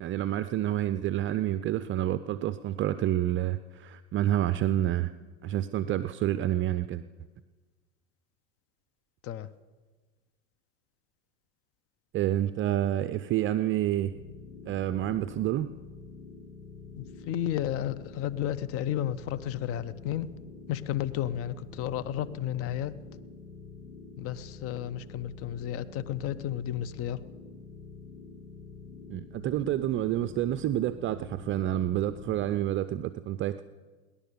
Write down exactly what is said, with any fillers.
يعني لما عرفت ان هو هينزل لها انمي وكده، فانا بطلت اصلا قراءة المانهوا عشان عشان استمتع بفصول الانمي يعني وكده. تمام. إيه، انت في انمي آه، معين بتفضله؟ في آه، لغاية دلوقتي تقريبا ما اتفرجتش غير على اتنين، مش كملتهم يعني، كنت قربت من النهايات بس آه، مش كملتهم، زي اتاك اون تايتن وديمون سلاير. اتاك اون تايتن وديمون سلاير نفس البدايه بتاعتي حرفيا. انا لما بدات اتفرج على انمي بدات باتاك اون تايتن.